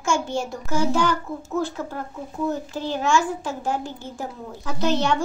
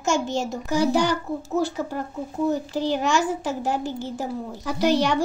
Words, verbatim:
к обеду. Когда кукушка прокукует три раза, тогда беги домой. А то я буду